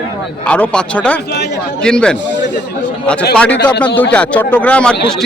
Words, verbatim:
আরো পাঁচ ছটা কিনবেন? আচ্ছা, পার্টি তো আপনার দুইটা, চট্টগ্রাম আর কুষ্টিয়া।